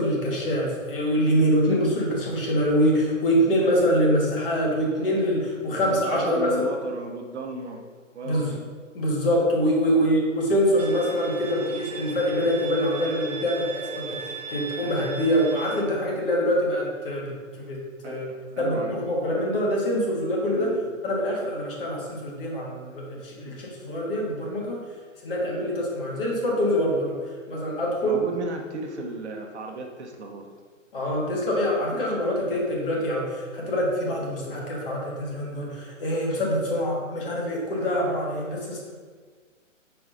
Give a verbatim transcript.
الكشاف آه، واليمين واثنين بصوا للكشاف الشمال و- واثنين مثلا للمساحات واثنين لل... وخمسه عشرة وضوء مثلا. المطر والضلمة بز- واسع. بالظبط و- و- و- وسنسور مثلا تقدر تقيس الفرق بينك وبين العربيه اللي قدامك بحيث انك تقوم مهديه. وعارف انت الحاجات اللي هي دلوقتي بقت بت بتقدم ايوه ايوه. الرقوق وكلام من ده ده سنسورز وده كل ده. انا بالاخر انا بشتغل على السنسور ديت على ال- الش- الشيبس الصغيره ديت ببرمجها بحيث انها تعمل لي تاسك معين زي السمارت هومز برضه. مثلا ادخل. موجود منها كتير في ال- في عربيات تسلا برضه. اه تسلا هي على فكره اغلب العربيات الكتريك دلوقتي يعني خدت بالك في بعض المصطلحات كده في عربيات تسلا اليومين دول. إيه مثبت سرعه مش عارف ايه كل ده عباره عن ايه؟ ده سيستم.